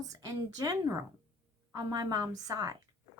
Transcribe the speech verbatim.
in general on my mom's side.